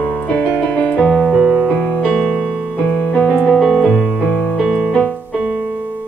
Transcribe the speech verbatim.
(no speech)